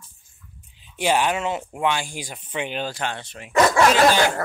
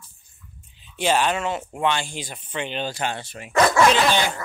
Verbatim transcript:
Yeah, I don't know why he's afraid of the Tyler swing. Get in there.